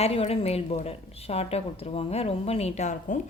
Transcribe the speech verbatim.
சாரியோட மேல் பார்டர் ஷார்ட்டாக கொடுத்துருவாங்க, ரொம்ப நீட்டாக இருக்கும்.